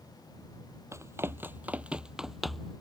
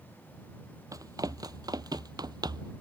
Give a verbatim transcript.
(no speech)